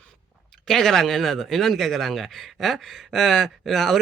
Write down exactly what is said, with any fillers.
கேட்குறாங்க. என்னது என்னன்னு கேட்குறாங்க. அவர்